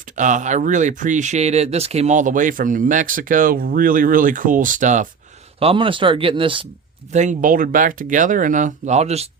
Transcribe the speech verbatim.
Uh, I really appreciate it. This came all the way from New Mexico. Really, really cool stuff. So I'm going to start getting this thing bolted back together, and uh, I'll just